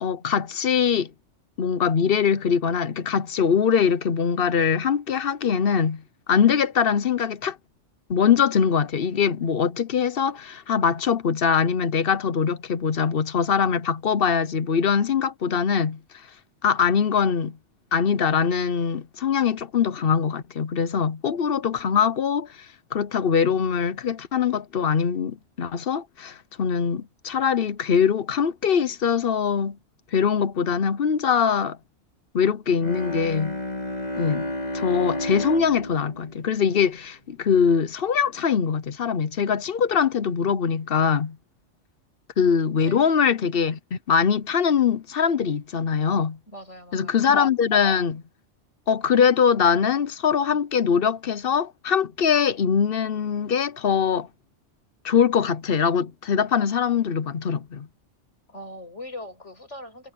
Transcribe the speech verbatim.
어 같이 뭔가 미래를 그리거나 이렇게 같이 오래 이렇게 뭔가를 함께 하기에는 안 되겠다라는 생각이 탁 먼저 드는 것 같아요. 이게 뭐 어떻게 해서 아, 맞춰보자 아니면 내가 더 노력해보자 뭐 저 사람을 바꿔봐야지 뭐 이런 생각보다는 아, 아닌 건 아니다라는 성향이 조금 더 강한 것 같아요. 그래서 호불호도 강하고 그렇다고 외로움을 크게 타는 것도 아니라서 저는 차라리 괴로, 함께 있어서 괴로운 것보다는 혼자 외롭게 있는 게, 네, 저, 제 성향에 더 나을 것 같아요. 그래서 이게 그 성향 차이인 것 같아요, 사람이. 제가 친구들한테도 물어보니까 그 외로움을 되게 많이 타는 사람들이 있잖아요. 맞아요, 그래서 그 맞아요. 사람들은 어, 그래도 나는 서로 함께 노력해서 함께 있는 게 더 좋을 것 같아 라고 대답하는 사람들도 많더라고요. 어, 오히려 그 후자를 선택